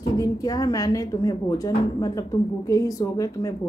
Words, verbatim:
दिन क्या है, मैंने तुम्हें भोजन मतलब तुम भूखे ही सो गए, तुम्हें